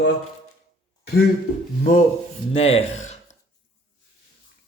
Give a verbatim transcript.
Pulmonaire.